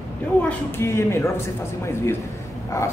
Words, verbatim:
Eu acho que é melhor você fazer mais vezes. Ah,